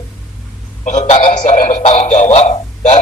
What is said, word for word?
Menurut kakak siapa yang bertanggung jawab dan